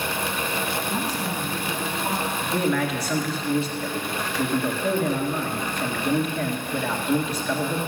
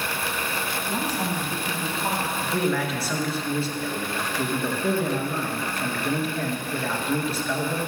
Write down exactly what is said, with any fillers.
Reimagine some piece of music that would be, we can go forward in our mind from beginning to end without any discoverable